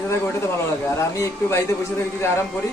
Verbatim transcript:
ওইটাতে ভালো লাগে। আর আমি একটু বাড়িতে বসে থাকি যদি আরাম করি